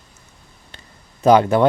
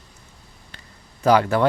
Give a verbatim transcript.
Так, давай.